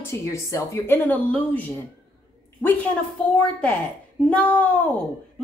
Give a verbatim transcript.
to yourself. You're in an illusion. We can't afford that. No.